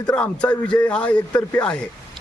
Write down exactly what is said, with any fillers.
तर आमचा विजय हा एकतर्फी आहे.